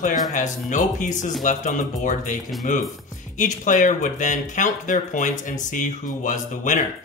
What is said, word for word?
player has no pieces left on the board they can move. Each player would then count their points and see who was the winner.